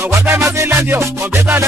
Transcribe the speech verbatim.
Guarda más silencio, confiesa